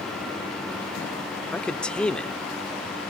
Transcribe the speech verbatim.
If I could tame it.